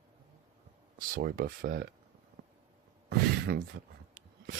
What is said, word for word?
Soy buffet.